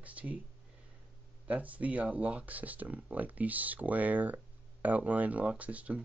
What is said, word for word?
T. That's the uh, lock system, like the square outline lock system.